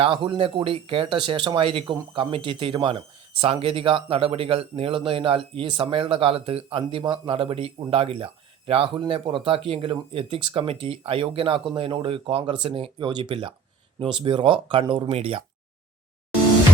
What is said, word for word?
രാഹുലിനെ കൂടി കേട്ട ശേഷമായിരിക്കും കമ്മിറ്റി തീരുമാനം. സാങ്കേതിക നടപടികൾ നീളുന്നതിനാൽ ഈ സമ്മേളന കാലത്ത് അന്തിമ നടപടി ഉണ്ടാകില്ല. രാഹുലിനെ പുറത്താക്കിയെങ്കിലും എത്തിക്സ് കമ്മിറ്റി അയോഗ്യനാക്കുന്നതിനോട് കോൺഗ്രസിന് യോജിപ്പില്ല. News bureau, Kannur media.